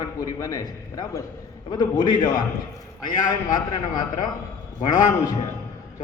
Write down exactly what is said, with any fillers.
પૂરી બને છે, બરાબર. એ બધું ભૂલી જવાનું છે. અહીંયા આવીને માત્ર ને માત્ર ભણવાનું છે.